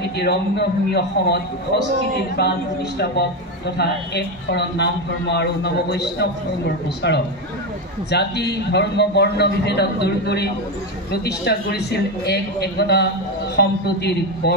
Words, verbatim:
রম্যভূমি অসমত সংস্কৃতিৰ প্ৰাণ প্ৰতিষ্ঠাপক তথা এক শৰণ নাম ধৰ্ম আৰু নৱ বৈষ্ণৱ ধৰ্মৰ প্ৰচাৰক জাতি ধৰ্ম বৰ্ণ বিভেদক দূৰ কৰি প্ৰতিষ্ঠা কৰিছিল এক একতা সম্প্ৰীতিৰ